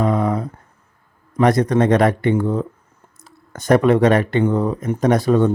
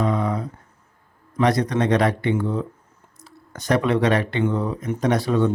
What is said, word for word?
నాగ చైతన్య గారి యాక్టింగు, సాయి పల్లవి గారి యాక్టింగు ఎంత నేచురల్గా ఉంది.